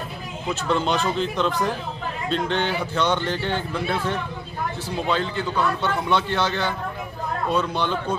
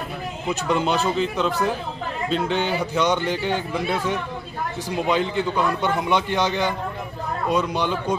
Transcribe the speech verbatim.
कुछ बदमाशों की तरफ से बिंडे हथियार लेके एक डंडे से इस मोबाइल की दुकान पर हमला किया गया और मालिक को